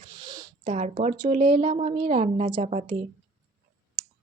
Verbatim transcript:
তারপর চলে এলাম আমি রান্না চাপাতে।